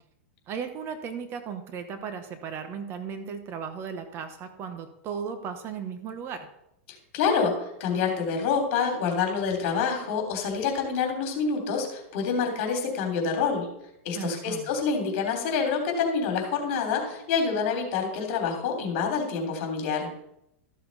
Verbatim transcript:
¿Hay alguna técnica concreta para separar mentalmente el trabajo de la casa cuando todo pasa en el mismo lugar? Claro, cambiarte de ropa, guardarlo del trabajo o salir a caminar unos minutos puede marcar ese cambio de rol. Estos Ujú. gestos le indican al cerebro que terminó la jornada y ayudan a evitar que el trabajo invada el tiempo familiar.